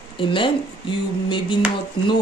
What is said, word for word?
Amen. You maybe not know